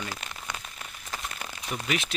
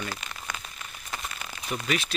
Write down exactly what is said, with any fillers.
নেই। তো বৃষ্টি